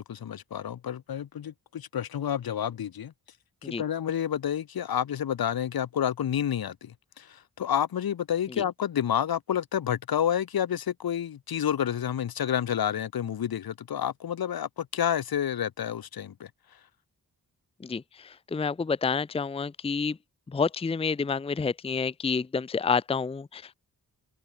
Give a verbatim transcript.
बिल्कुल समझ पा रहा हूँ, पर मैं मुझे कुछ प्रश्नों का आप जवाब दीजिए कि जी। पहले आप मुझे ये बताइए कि आप जैसे बता रहे हैं कि आपको रात को नींद नहीं आती। तो आप मुझे ये बताइए कि जी। आपका दिमाग आपको लगता है भटका हुआ है कि आप जैसे कोई चीज़ और कर रहे हैं, जैसे हम इंस्टाग्राम चला रहे हैं, कोई मूवी देख रहे होते हैं, तो आपको मतलब आपका क्या ऐसे रहता है उस टाइम पे? जी, तो मैं आपको बताना चाहूँगा कि बहुत चीज़ें मेरे दिमाग में रहती हैं कि एकदम से आता हूँ,